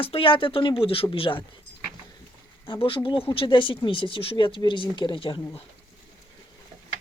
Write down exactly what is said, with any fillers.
стояти, то не будеш обіжати. Або щоб було хоча десять місяців, щоб я тобі резинки натягнула.